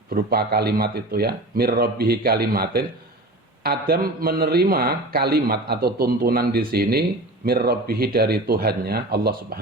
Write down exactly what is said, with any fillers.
berupa kalimat itu ya, mir rabbihi kalimatin. Adam menerima kalimat atau tuntunan di sini mir rabbihi dari Tuhannya Allah Subhanahu